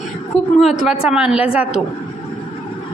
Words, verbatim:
खूप महत्त्वाचा मानला जातो.